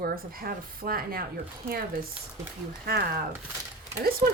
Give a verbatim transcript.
worth of how to flatten out your canvas if you have. And this one